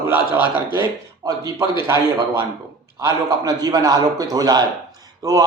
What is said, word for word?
फूला चढ़ा करके और दीपक दिखाइए भगवान को, आलोक अपना जीवन आलोकित हो जाए। तो